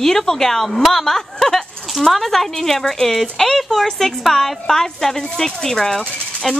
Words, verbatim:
beautiful gal, Mama. Mama's I D number is A four six five five seven six zero. And